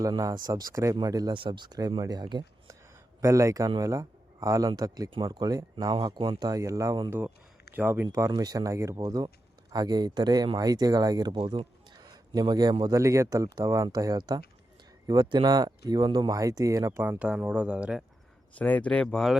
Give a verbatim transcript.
ಚಾನಲನ್ನು ಸಬ್ಸ್ಕ್ರೈಬ್ ಮಾಡಿಲ್ಲ ಸಬ್ಸ್ಕ್ರೈಬ್ ಮಾಡಿ, ಹಾಗೆ ಬೆಲ್ ಐಕಾನ್ ಮೇಲೆ ಆಲ್ ಅಂತ ಕ್ಲಿಕ್ ಮಾಡ್ಕೊಳ್ಳಿ. ನಾವು ಹಾಕುವಂಥ ಎಲ್ಲ ಒಂದು ಜಾಬ್ ಇನ್ಫಾರ್ಮೇಷನ್ ಆಗಿರ್ಬೋದು, ಹಾಗೆ ಇತರೆ ಮಾಹಿತಿಗಳಾಗಿರ್ಬೋದು ನಿಮಗೆ ಮೊದಲಿಗೆ ತಲುಪ್ತವ ಅಂತ ಹೇಳ್ತಾ ಇವತ್ತಿನ ಈ ಒಂದು ಮಾಹಿತಿ ಏನಪ್ಪ ಅಂತ ನೋಡೋದಾದರೆ ಸ್ನೇಹಿತರೆ, ಬಹಳ